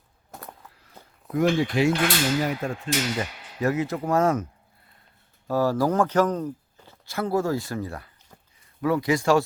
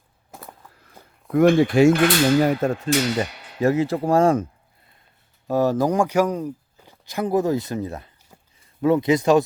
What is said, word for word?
그건 이제 개인적인 역량에 따라 틀리는데, 여기 조그마한 어, 농막형 창고도 있습니다. 물론 게스트하우스